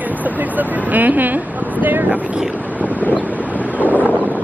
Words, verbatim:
Some pictures up here? Mm-hmm. Upstairs? That was cute.